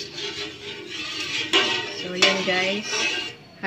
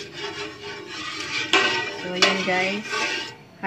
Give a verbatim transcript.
So, yan guys.